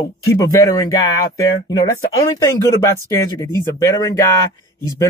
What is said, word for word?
keep a veteran guy out there. You know, that's the only thing good about Scandrick, that he's a veteran guy. He's been